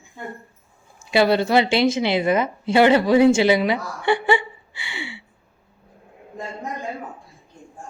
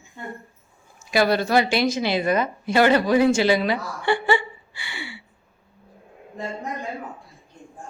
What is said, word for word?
का बरं तुम्हाला टेन्शन यायचं का एवढ्या पोरींचे लग्न?